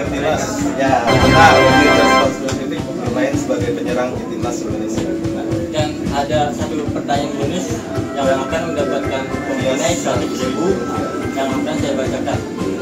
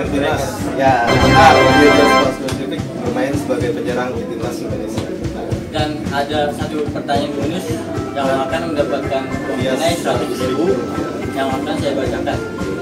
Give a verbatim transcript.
Timnas. Ya, benar. Spasial bermain sebagai penyerang di Timnas Indonesia. Dan ada satu pertanyaan bonus yang akan mendapatkan nilai seratus ribu yang akan saya bacakan.